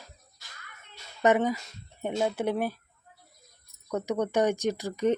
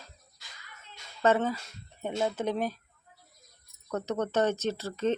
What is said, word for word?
பாருங்கள் எல்லாத்துலேயுமே கொத்து கொத்தாக வச்சிட்ருக்கு.